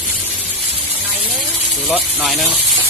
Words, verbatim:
ชูรสหน่อยนึง